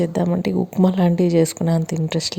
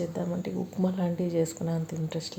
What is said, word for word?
చేద్దామంటే ఉప్మా లాంటివి చేసుకునే అంత ఇంట్రెస్ట్